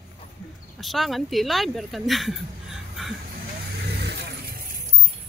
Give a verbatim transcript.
sang an ti lai ber kan